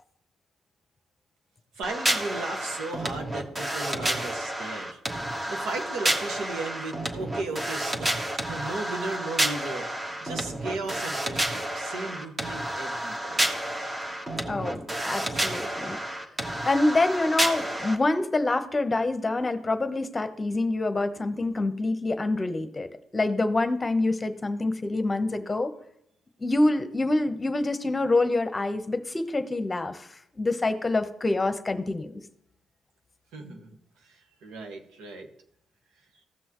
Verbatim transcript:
Finally, you laughed so hard that people around us stared. The fight will officially end with okay, okay, stop. No winner, no hero. Just chaos and friendship. Same routine every Oh, absolutely. And then, you know, once the laughter dies down, I'll probably start teasing you about something completely unrelated. Like the one time you said something silly months ago, you'll you will you will just, you know, roll your eyes but secretly laugh. The cycle of chaos continues. time. Right, right.